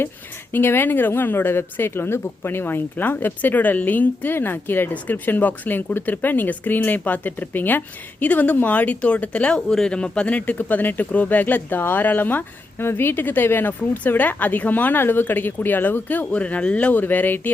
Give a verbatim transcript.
நீங்கள் வேணுங்கிறவங்க நம்மளோட வெப்சைட்டில் வந்து புக் பண்ணி வாங்கிக்கலாம். வெப்சைட்டோட லிங்க்கு நான் கீழே டிஸ்கிரிப்ஷன் பாக்ஸ்லேயும் கொடுத்துருப்பேன், நீங்கள் ஸ்க்ரீன்லேயும் பார்த்துட்ருப்பீங்க. இது வந்து மாடி தோட்டத்தில் ஒரு நம்ம பதினெட்டுக்கு பதினெட்டு க்ரோ பேக்கில் தாராளமாக நம்ம வீட்டுக்கு தேவையான ஃப்ரூட்ஸை விட அதிகமான அளவு கிடைக்கக்கூடிய அளவுக்கு ஒரு நல்ல ஒரு வெரைட்டி